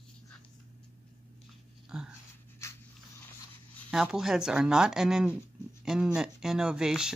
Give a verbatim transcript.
Uh, Appleheads are not an in, in, innovation.